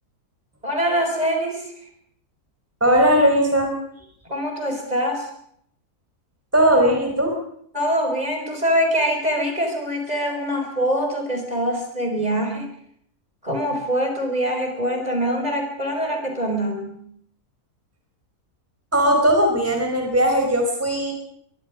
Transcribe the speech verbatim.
Hola, Aracelis, Hola Luisa, ¿cómo tú estás? ¿todo bien? ¿Y tú? ¿Todo bien? Tú sabes que ahí te vi que subiste una foto que estabas de viaje. ¿Cómo fue tu viaje? Cuéntame, ¿a dónde era, por dónde era que tú andabas? Oh, todo bien. En el viaje yo fui